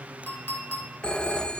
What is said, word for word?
(no speech)